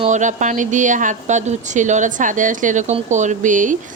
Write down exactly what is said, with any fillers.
ওরা পানি দিয়ে হাত পা ধুচ্ছিল, ওরা ছাদে আসলে এরকম করবেই।